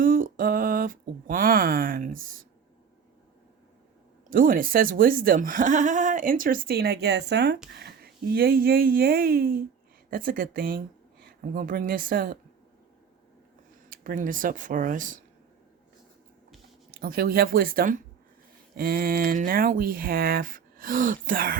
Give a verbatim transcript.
Two of Wands. Ooh, and it says wisdom. Interesting, I guess, huh? Yay, yay, yay. That's a good thing. I'm going to bring this up. Bring this up for us. Okay, we have wisdom. And now we have the